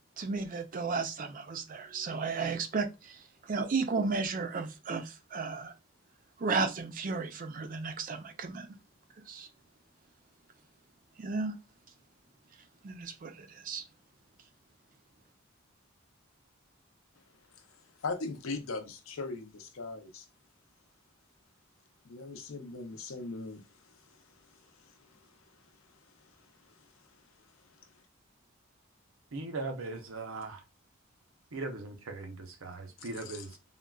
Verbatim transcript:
to me the, the last time I was there. So I, I expect, you know, equal measure of, of uh, wrath and fury from her the next time I come in. Because, you know, it is what it is. I think Bate does cherry in disguise. You never see them in the same room. B-Dub is uh, B-Dub isn't cherry in disguise. B-Dub is